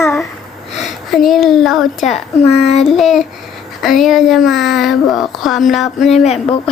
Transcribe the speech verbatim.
อันนี้เราจะมาเล่นอันนี้เราจะมาบอกความลับในแบบบล็อก